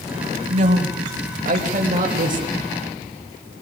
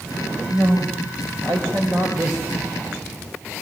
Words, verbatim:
No, I cannot listen.